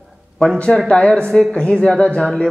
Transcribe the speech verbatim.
puncture tyre से कहीं ज़्यादा जानलेवा